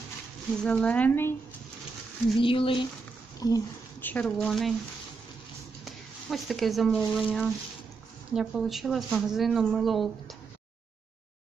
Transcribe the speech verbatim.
зелений, білий і червоний. Ось таке замовлення я отримала з магазину Милоопт.